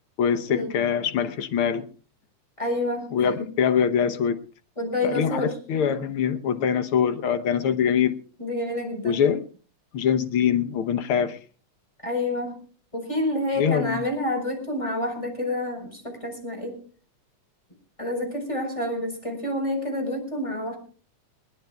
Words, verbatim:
والسكة شمال في شمال، ايوه. ويا أب- يا أبيض يا أسود. لا ليهم والديناصور. حاجات كتير جميلة، والديناصور، اه الديناصور دي جميل. دي جميلة جدا. وجي... وجيمس دين وبنخاف. ايوه، وفي اللي هي كان ليهم. عاملها دويتو مع واحدة كده مش فاكرة اسمها ايه. انا ذاكرتي وحشة اوي، بس كان في اغنية كده دويتو مع واحدة.